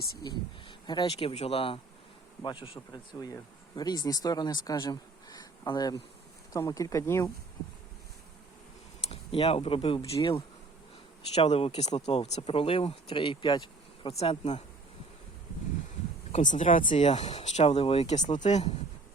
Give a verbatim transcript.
І гречки бджола, бачу, що працює в різні сторони, скажімо. Але в тому кілька днів я обробив бджіл щавлевою кислотою. Це пролив три і п'ять відсотків концентрація щавлевої кислоти